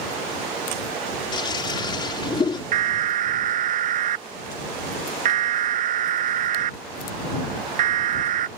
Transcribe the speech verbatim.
(no speech)